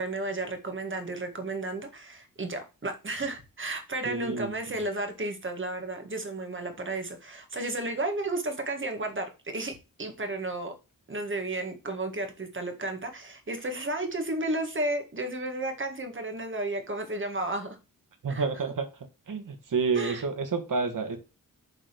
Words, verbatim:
me vaya recomendando y recomendando y ya. Pero nunca me Sí. sé los artistas, la verdad. Yo soy muy mala para eso. O sea, yo solo digo, ay, me gusta esta canción, guardar. Y, y pero no, no sé bien cómo qué artista lo canta. Y después, ay, yo sí me lo sé. Yo sí me sé esa canción, pero no sabía cómo se llamaba. Sí, eso, eso pasa.